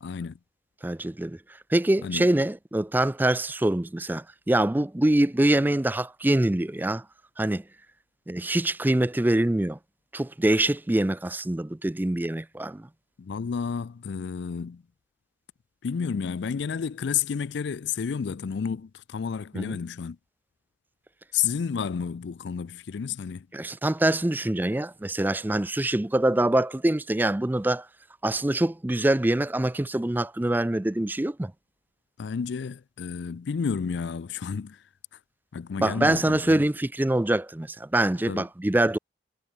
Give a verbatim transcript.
Aynen. Tercih edilebilir. Peki Hani şey ne? O tam tersi sorumuz mesela. Ya bu bu bu yemeğin de hakkı yeniliyor ya. Hani e, hiç kıymeti verilmiyor. Çok dehşet bir yemek aslında bu dediğim bir yemek var mı? valla e, bilmiyorum yani. Ben genelde klasik yemekleri seviyorum zaten. Onu tam olarak Hı hı. bilemedim şu an. Sizin var mı bu konuda bir fikriniz? Hani Ya işte tam tersini düşüneceksin ya. Mesela şimdi hani sushi bu kadar da abartılı değilmiş de yani bunu da aslında çok güzel bir yemek ama kimse bunun hakkını vermiyor dediğim bir şey yok mu? bence e, bilmiyorum ya. Şu an aklıma Bak ben gelmedi sana tam. söyleyeyim fikrin olacaktır mesela. Bence Tabii. bak biber dolma.